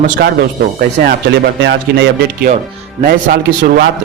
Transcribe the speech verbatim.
नमस्कार दोस्तों, कैसे हैं आप। चलिए बढ़ते हैं आज की नई अपडेट की ओर। नए साल की शुरुआत